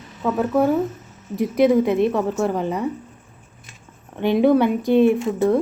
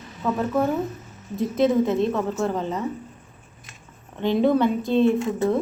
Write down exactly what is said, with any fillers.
కొబ్బరికూర జుట్టు ఎదుగుతుంది కొబ్బరికూర వల్ల. రెండు మంచి ఫుడ్.